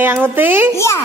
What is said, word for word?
Yang Uti? Iya.